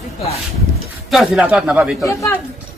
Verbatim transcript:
Ito sila to at napabito.